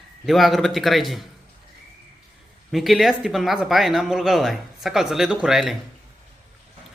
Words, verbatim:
दिवा अगरबत्ती करायची. मी केली असती पण माझा पाय ना मुलगाळला आहे, सकाळचं लय दुखू राहिलंय.